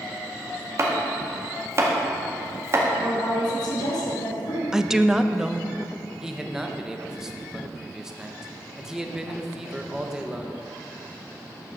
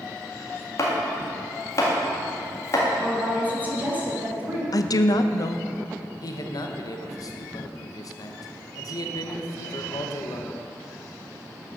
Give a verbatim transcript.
Why did you suggest it? I do not know. He had not been able to sleep on the previous night, and he had been in a fever all day long.